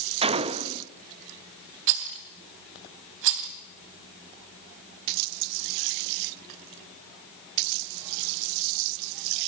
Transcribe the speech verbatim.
(no speech)